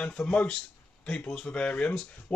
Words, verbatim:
And for most people's vivariums,